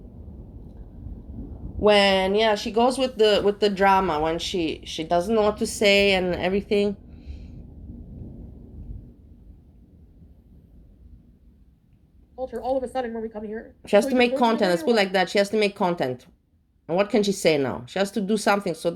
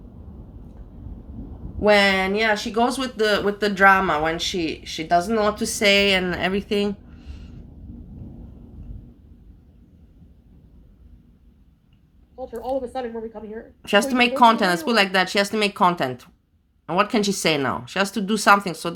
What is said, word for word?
when yeah she goes with the with the drama, when she she doesn't know what to say and everything. All of a sudden when we come here, she has to make content. Let's put it like that. She has to make content. And what can she say now? She has to do something so